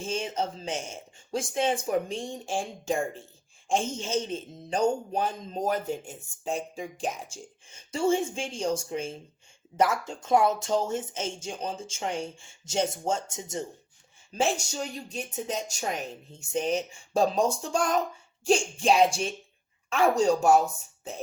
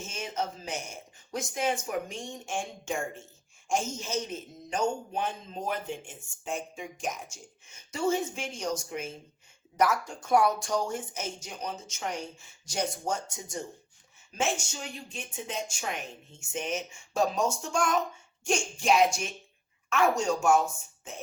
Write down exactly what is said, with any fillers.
head of mad, which stands for mean and dirty. And he hated no one more than Inspector Gadget. Through his video screen, Doctor Claw told his agent on the train just what to do. Make sure you get to that train, he said, but most of all, get Gadget. I will, boss.